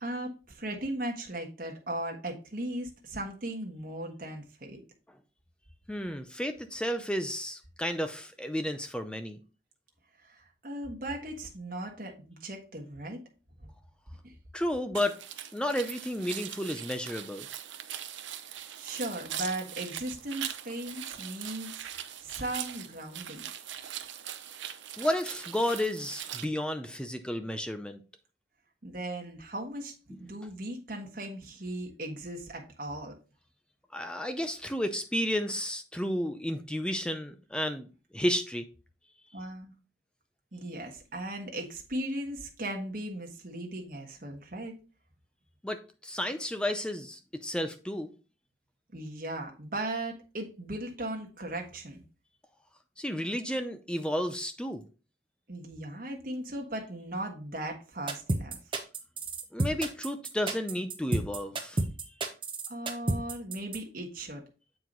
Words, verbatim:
Uh, pretty much like that, or at least something more than faith. Hmm, faith itself is kind of evidence for many. Uh, but it's not objective, right? True, but not everything meaningful is measurable. Sure, but existence pains needs some grounding. What if God is beyond physical measurement? Then how much do we confirm he exists at all? I I guess through experience, through intuition, and history. Uh, yes, and experience can be misleading as well, right? But science revises itself too. Yeah, but it built on correction. See, religion evolves too. Yeah, I think so, but not that fast enough. Maybe truth doesn't need to evolve. Or maybe it should.